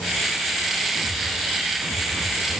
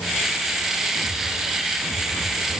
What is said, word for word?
(no speech)